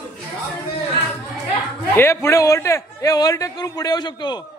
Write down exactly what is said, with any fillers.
हे पुढे ओव्हरटेक हे ओव्हरटेक करून पुढे येऊ शकतो.